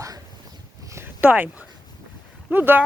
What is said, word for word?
Тайм. Ну да.